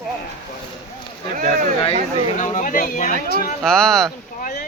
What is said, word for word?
দেখো গাইস এখানে আমরা ব্লগ বানাচ্ছি। হ্যাঁ